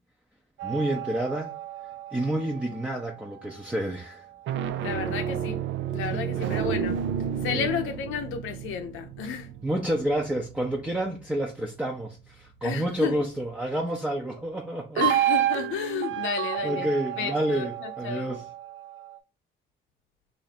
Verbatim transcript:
muy enterada y muy indignada con lo que sucede. La verdad que sí, la verdad que sí, pero bueno, celebro que tengan tu presidenta. Muchas gracias, cuando quieran se las prestamos, con mucho gusto, hagamos algo. Dale, dale. Ok, vale, adiós.